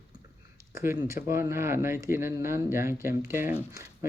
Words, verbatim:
ขึ้นเฉพาะหน้าในที่นั้นๆอย่างแจ่มแจ้ง